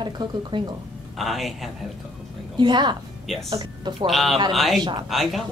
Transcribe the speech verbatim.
had a Cocoa Kringle? I have had a Cocoa Kringle. You have? Yes. Okay. Before um, we had a nice shop. I got